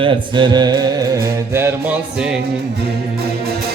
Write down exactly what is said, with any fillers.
Dertlere derman senindir.